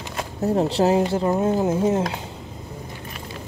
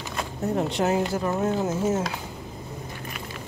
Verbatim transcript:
They done changed it around in here.